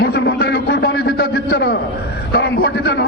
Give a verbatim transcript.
মুসলমানদেরকে কোরবানি দিতে দিচ্ছে না, কারণ ভোট দিতে